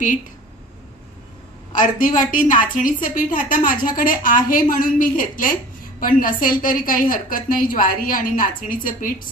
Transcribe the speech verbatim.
पीठ, अर्धी वाटी नाचणीचे पीठ आता माझ्याकडे आहे म्हणून मी घेतले, पण नसेल तरी काही हरकत नाही. ज्वारी आणि नाचणीचे पीठ